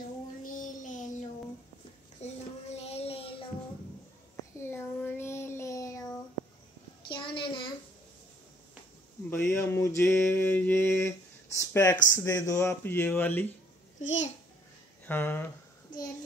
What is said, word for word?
खिलौने ले लो, खिलौने ले लो, खिलौने ले लो। क्या नैना? भैया मुझे ये स्पेक्स दे दो आप, ये वाली। ये हाँ। ये